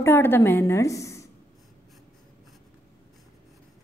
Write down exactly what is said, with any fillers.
What are the manners?